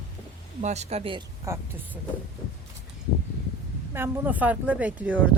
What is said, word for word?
başka bir kaktüsü. Ben bunu farklı bekliyordum.